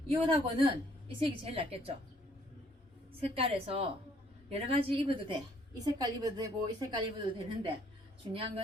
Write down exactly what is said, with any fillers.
이 옷하고는 이 색이 제일 낫겠죠. 색깔에서 여러가지 입어도 돼. 이 색깔 입어도 되고 이 색깔 입어도 되는데 중요한 건